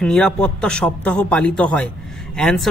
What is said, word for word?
নিরাপত্তা সপ্তাহ পালিত হয়? অ্যান্সার